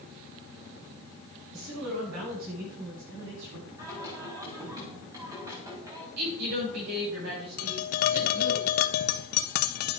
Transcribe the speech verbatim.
Similar unbalancing influence emanates from... If you don't behave, Your Majesty, just move.